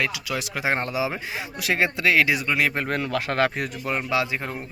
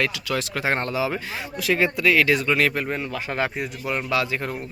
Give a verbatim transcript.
একটু চয়েস করে থাকেন আলাদাভাবে, তো সেক্ষেত্রে এই ড্রেসগুলো নিয়ে ফেলবেন। বাসার অফিস বলেন বা যেখানে